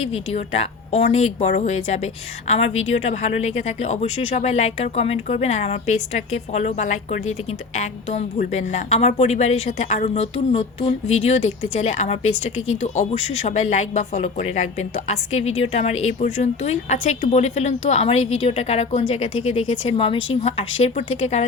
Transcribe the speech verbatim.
এই ভিডিওটা অনেক বড় হয়ে যাবে। আমার ভিডিওটা ভালো লেগে থাকলে অবশ্যই সবাই লাইক আর কমেন্ট করবেন, আর আমার পেজটাকে ফলো বা লাইক করে দিতে কিন্তু একদম ভুলবেন না। আমার পরিবারের সাথে আরও নতুন নতুন ভিডিও দেখতে চাইলে আমার পেজটাকে কিন্তু অবশ্যই সবাই লাইক বা ফলো করে রাখবেন। তো আজকের ভিডিওটা আমার এই পর্যন্তই। আচ্ছা, একটু বলে ফেলুন তো আমার এই ভিডিওটা কারা কোন জায়গা থেকে দেখেছেন, ময়মনসিংহ আর শেরপুর থেকে কারা